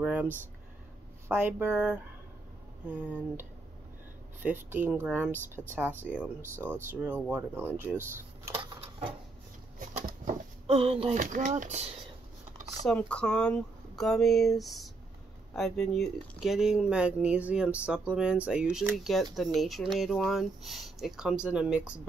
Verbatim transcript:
grams fiber and fifteen grams potassium, so it's real watermelon juice. And I got some Calm gummies. I've been getting magnesium supplements. I usually get the Nature Made one. It comes in a mixed